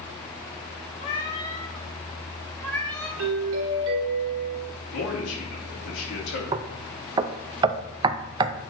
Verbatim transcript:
Nor did she know that she had took